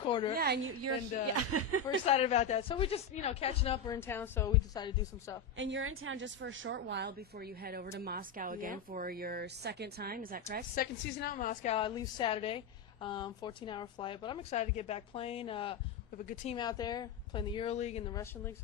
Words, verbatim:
quarter. Yeah, and you, you're and, uh, yeah. we're excited about that. So we just, you know, catching up. We're in town, so we decided to do some stuff. And you're in town just for a short while before you head over to Moscow again yeah. for your second time. Is that correct? Second season out in Moscow. I leave Saturday, um, fourteen hour flight. But I'm excited to get back playing. Uh, we have a good team out there playing the EuroLeague and the Russian League.